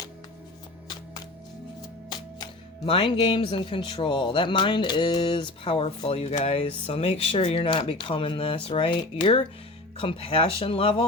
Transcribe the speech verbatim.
Mind games and control. That mind is powerful, you guys. So make sure you're not becoming this, right? Your compassion level